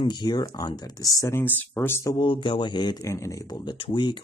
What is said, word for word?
Here under the settings, first of all, go ahead and enable the tweak